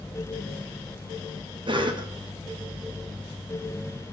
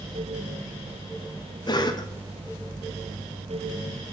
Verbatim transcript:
(no speech)